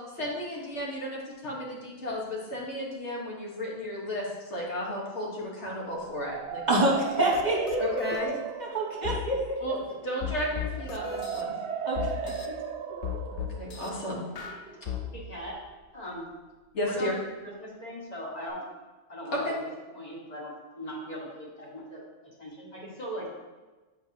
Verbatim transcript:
Send me a D M. You don't have to tell me the details, but send me a D M when you've written your list. Like, I'll help hold you accountable for it. Like, okay. Okay? Okay. Well, don't drag your feet off this one. Okay. Okay, awesome. Hey, Kat. Um, yes, dear. Christmas thing, so I don't, I don't want okay. to disappoint you because I don't, I'm not going to be able to pay that much attention. I can still, like,